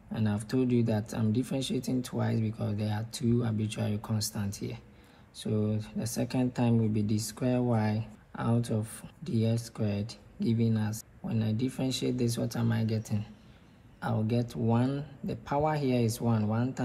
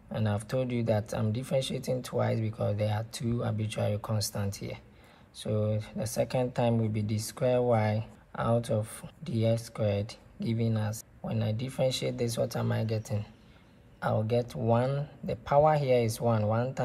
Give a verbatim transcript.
And I've told you that I'm differentiating twice because there are two arbitrary constants here. So the second time will be d squared y out of dx squared, giving us, when I differentiate this, what am I getting? I'll get one, the power here is one, one times